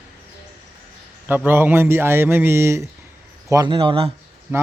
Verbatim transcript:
รับรองไม่มีไอไม่มีควันแน่นอนนะ